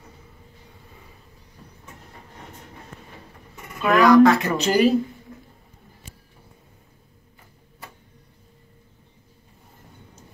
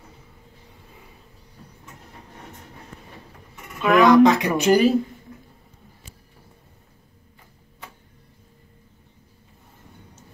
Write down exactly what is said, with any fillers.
We are back at G.